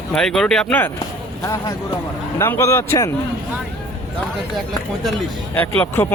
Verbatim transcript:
ভাই গরুটি আপনার? হ্যাঁ হ্যাঁ গরু আমার। দাম কত যাচ্ছেন? দাম যাচ্ছে এক লক্ষ পঁয়তাল্লিশ। এক লক্ষ